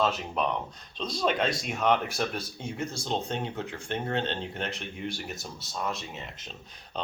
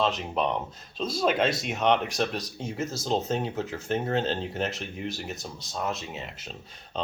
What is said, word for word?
massaging balm. So this is like Icy Hot, except it's, you get this little thing you put your finger in, and you can actually use and get some massaging action. Um,